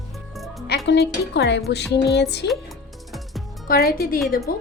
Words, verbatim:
এখন একটি কড়াই বসিয়ে নিয়েছি, কড়াইতে দিয়ে দেব